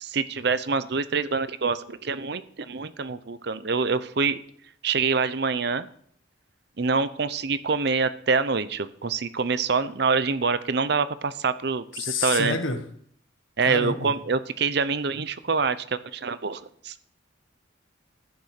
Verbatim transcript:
se tivesse umas duas, três bandas que gostam, porque é muito, é muita muvuca. Eu, eu fui, cheguei lá de manhã e não consegui comer até a noite. Eu consegui comer só na hora de ir embora, porque não dava pra passar pro, pros restaurantes. Sério? É, eu, Caramba. com- eu fiquei de amendoim e chocolate, que é o que eu tinha na bolsa.